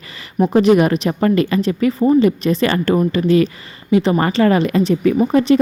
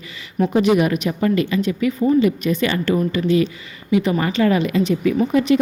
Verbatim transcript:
ముఖర్జీ గారు చెప్పండి అని చెప్పి ఫోన్ లిఫ్ట్ చేసి అంటూ ఉంటుంది. మీతో మాట్లాడాలి అని చెప్పి ముఖర్జీ